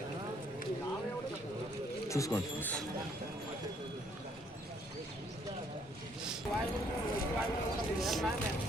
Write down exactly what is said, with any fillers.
చూసుకోండి.